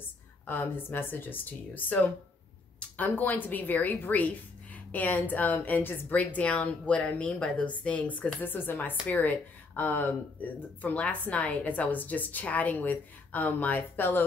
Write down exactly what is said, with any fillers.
um, his messages to you. So I'm going to be very brief and um, and just break down what I mean by those things, because this was in my spirit um, from last night as I was just chatting with um, my fellow